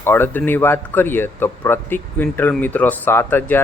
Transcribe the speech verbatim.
અડદની વાત કરીએ તો પ્રતિ ક્વિન્ટલ મિત્રો સાત હજાર